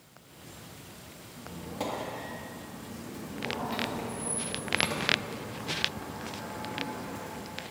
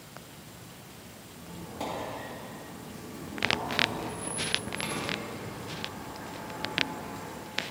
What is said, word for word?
(no speech)